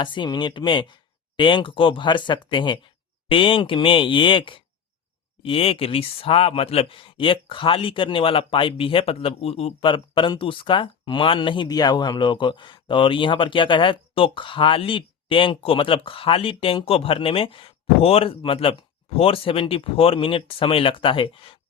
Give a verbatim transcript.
अस्सी मिनट में टैंक को भर सकते हैं। टैंक में एक एक रिसा मतलब एक खाली करने वाला पाइप भी है, मतलब ऊपर, परंतु उसका मान नहीं दिया हुआ हम लोगों को। और यहाँ पर क्या कर रहा है, तो खाली टैंक को मतलब खाली टैंक को भरने में फोर मतलब फोर सेवेंटी फोर मिनट समय लगता है।